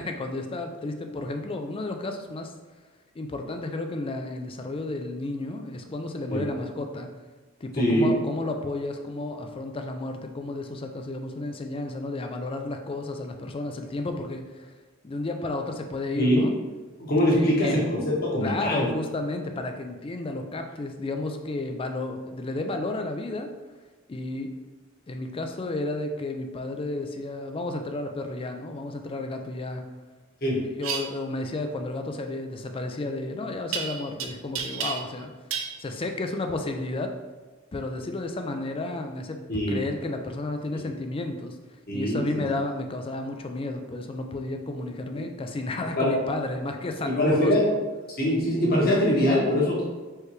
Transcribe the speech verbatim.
Cuando yo estaba triste, por ejemplo, uno de los casos más importantes creo que en, la, en el desarrollo del niño es cuando se le muere sí. la mascota. Tipo, sí. cómo, cómo lo apoyas, cómo afrontas la muerte, cómo de eso sacas, digamos, una enseñanza, ¿no? De a valorar las cosas, a las personas, el tiempo, porque de un día para otro se puede ir, sí. ¿no? ¿Cómo le explicas el concepto? Claro, justamente, para que entienda, lo captes, digamos que valor, le dé valor a la vida. Y en mi caso era de que mi padre decía, vamos a enterrar al perro ya, ¿no? Vamos a enterrar al gato ya. Sí. Yo me decía cuando el gato se había, desaparecía de, no, ya se había muerto. Es como que, wow, o sea, o sea, sé que es una posibilidad, pero decirlo de esa manera me hace sí. creer que la persona no tiene sentimientos. Sí. Y eso a mí me daba, me causaba mucho miedo, por eso no podía comunicarme casi nada con mi padre, más que saludos. Sí, sí, sí, parecía trivial, por eso